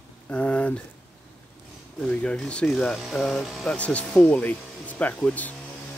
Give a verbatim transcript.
And there we go, if you see that, uh, that says Forley, it's backwards.